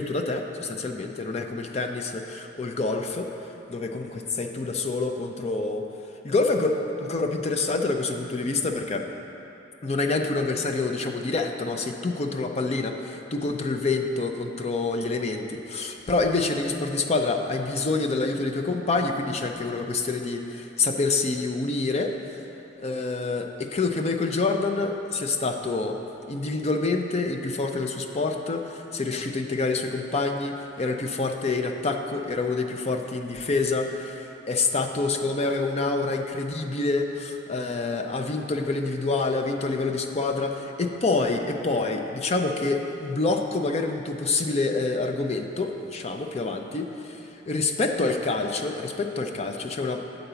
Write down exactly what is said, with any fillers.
da te sostanzialmente, non è come il tennis o il golf, dove comunque sei tu da solo contro... Il golf è ancora, ancora più interessante da questo punto di vista perché non hai neanche un avversario, diciamo, diretto, no? Sei tu contro la pallina, tu contro il vento, contro gli elementi. Però invece negli sport di squadra hai bisogno dell'aiuto dei tuoi compagni, quindi c'è anche una questione di sapersi unire, eh, e credo che Michael Jordan sia stato individualmente il più forte nel suo sport, si è riuscito a integrare i suoi compagni, era il più forte in attacco, era uno dei più forti in difesa, è stato, secondo me, aveva un'aura incredibile, eh, ha vinto a livello individuale, ha vinto a livello di squadra, e poi, e poi diciamo che blocco magari un tuo possibile eh, argomento, diciamo, più avanti, rispetto al calcio, rispetto al calcio c'è una